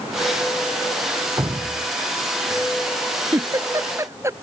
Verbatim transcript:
(no speech)